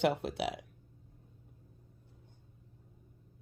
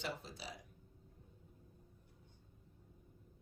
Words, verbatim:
tough with that.